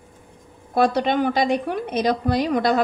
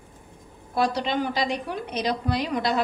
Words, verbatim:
কতটা মোটা দেখুন, এরকম আমি মোটা